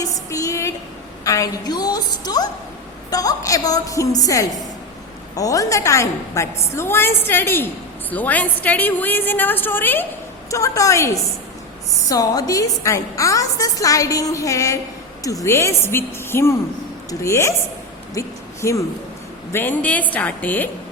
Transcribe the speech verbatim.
speed and used to talk about himself all the time, but slow and steady. Slow and steady, who is in our story? Tortoise. Saw this and asked the sliding hare to race with him. To race with him. When they started